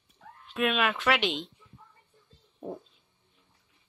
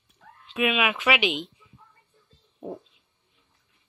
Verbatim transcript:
Grimmack Freddy.